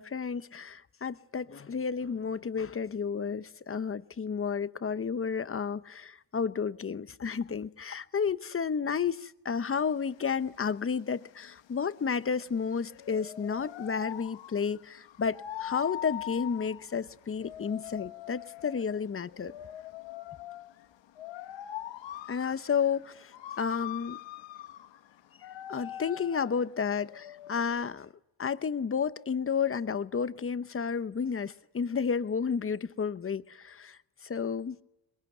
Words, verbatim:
friends uh, that's really motivated your uh, teamwork or your uh, outdoor games I think. And it's uh, nice uh, how we can agree that what matters most is not where we play but how the game makes us feel inside. That's the really matter. And also um, Uh, thinking about that, uh, I think both indoor and outdoor games are winners in their own beautiful way. So,